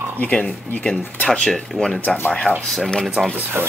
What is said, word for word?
you can you can touch it when it's at my house and when it's on display.